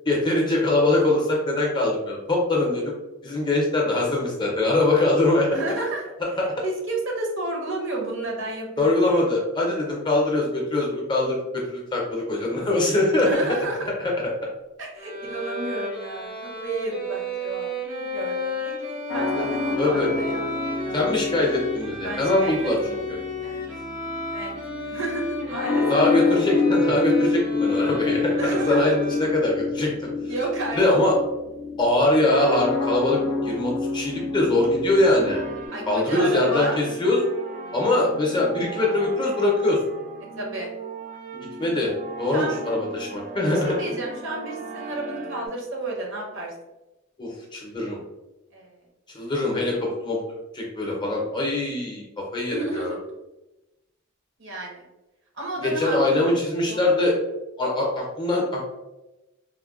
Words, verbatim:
Yeterince kalabalık olursak neden kaldırmayalım? Toplanın dedim. Bizim gençler de hazırmış zaten araba kaldırmaya. Hiç kimse de sorgulamıyor bunu neden yapıldığını. Sorgulamadı. Hadi dedim kaldırıyoruz, götürüyoruz. Bunu kaldırdık, götürdük, sakladık hocanın arabası. İnanamıyorum ya. Kafayı yedi bence o ilk gördüğünde ki ben zaten Tabii. onlarla yani. Sen mi şikayet ettin bize? Ben Hemen şikayet buldular ettim. çünkü. Evet. Evet. Daha Maalesef. götürecektin, daha götürecektim ben arabayı. Sanayinin içine kadar götürecektim. Yok De artık. ama ağır ya, harbi kalabalık yirmi otuz kişilik de zor gidiyor yani. Ay koca Kaldırıyoruz, yerden araba. kesiyoruz. Ama mesela bir iki metre götürüyoruz, bırakıyoruz. E tabi. Gitmedi. Şu Doğrumuş an araba taşımak. bir şey diyeceğim. Şu an birisi senin arabanı kaldırsa böyle ne yaparsın? Uf çıldırırım. Ee, Çıldırırım hele kaputu maputu öpecek böyle falan. Ay kafayı yerim ya. yani. Ama o dönem Geçen aynamı aklımda. çizmişler de a- a- aklımdan ak-